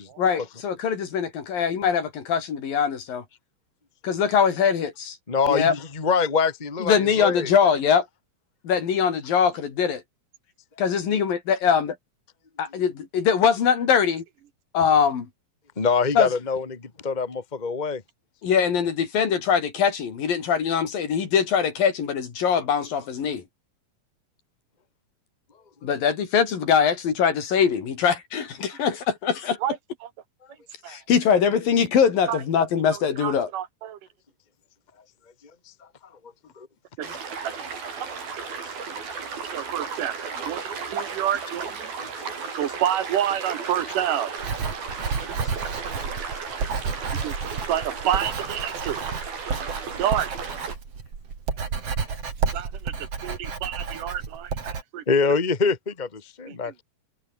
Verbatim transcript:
Right. So it could have just been a concussion. Yeah, he might have a concussion, to be honest, though. Because look how his head hits. No, yep. you, you're right, Waxy. It the like knee on the jaw, yep. That knee on the jaw could have did it. Because his knee, um, it, it, it was nothing dirty. Um, no, he got to know when to get, throw that motherfucker away. Yeah, and then the defender tried to catch him. He didn't try to, you know what I'm saying? He did try to catch him, but his jaw bounced off his knee. But that defensive guy actually tried to save him. He tried. He tried everything he could not to not to mess that dude up. First down. Yard gain. So five wide on first down. Just trying to find the answer. Dart. Got him at the thirty-five yard line. Hell yeah, he got the shit knocked.